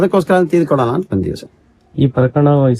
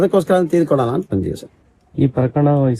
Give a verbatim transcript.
ಅದಕ್ಕೋಸ್ಕರ ತೀರ್ಕೊಳ್ಳೋಣ ಅಂತ ಬಂದಿದೆ ಸರ್. ಈ ಪ್ರಕರಣ